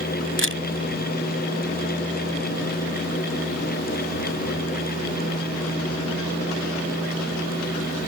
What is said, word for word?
(no speech)